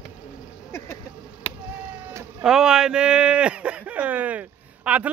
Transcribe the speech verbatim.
ओ आए ने हथ